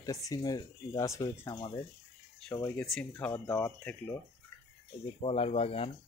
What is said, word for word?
একটা সিমের গাছ হয়েছে আমাদের, সবাইকে সিম খাওয়ার দাওয়াত থাকলো। এই যে কলার বাগান,